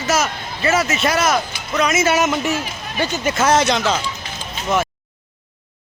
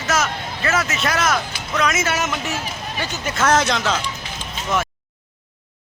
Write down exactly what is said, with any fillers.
ਦਾ ਜਿਹੜਾ ਦੁਸ਼ਹਿਰਾ ਪੁਰਾਣੀ ਦਾਣਾ ਮੰਡੀ ਵਿੱਚ ਦਿਖਾਇਆ ਜਾਂਦਾ।